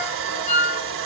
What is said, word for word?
(no speech)